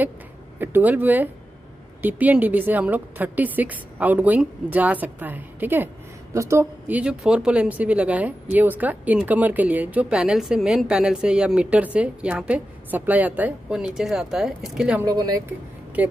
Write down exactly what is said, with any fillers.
Twelve वे टीपीएनडीबी से हम लोग थर्टी सिक्स आउटगोइंग जा सकता है। ठीक है दोस्तों, ये जो फोर पोल एमसीबी लगा है ये उसका इनकमर के लिए, जो पैनल से मेन पैनल से या मीटर से यहाँ पे सप्लाई आता है वो नीचे से आता है, इसके लिए हम लोगों ने एक